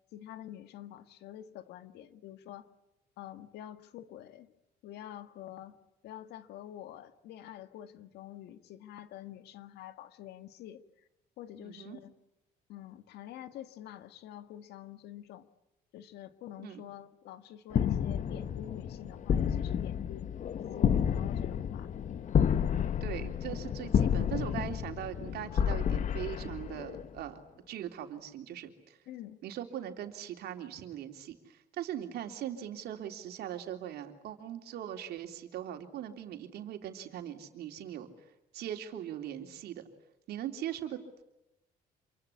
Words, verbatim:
其他的女生保持类似的观点，比如说，嗯，不要出轨，不要和不要在和我恋爱的过程中与其他的女生还保持联系，或者就嗯是，哼，嗯，谈恋爱最起码的是要互相尊重，就是不能嗯说老是说一些贬低女性的话，尤其是贬低自己女朋友这种话。对，这是最基本。但是我刚才想到，你刚才提到一点非常的呃具有讨论性，就是嗯你说不能跟其他女性联系，但是你看现今社会、时下的社会啊，工作、学习都好，你不能避免一定会跟其他女女性有接触、有联系的。你能接受的